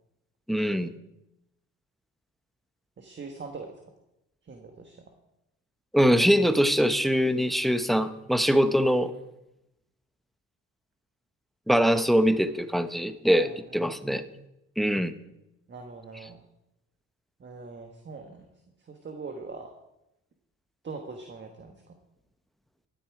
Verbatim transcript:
うん。週さんとかですか？頻度としては。うん、頻度としては週に、週さん。まあ仕事のバランスを見てっていう感じで言ってますね。うん。なるほど、なるほど。えー、そうなんですね。ソフトボールは、どのポジションをやってたんですか？